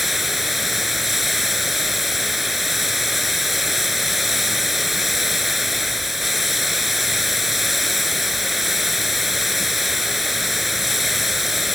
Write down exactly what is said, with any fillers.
(no speech)